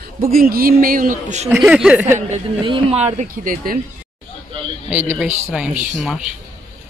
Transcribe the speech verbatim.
Bugün giyinmeyi unutmuşum. Ne giysem dedim. Neyim vardı ki dedim. elli beş liraymış şunlar.